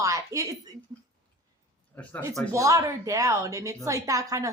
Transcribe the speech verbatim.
It's, it's watered down, and it's no. like that kind of